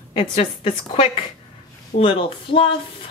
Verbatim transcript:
It's just this quick little fluff.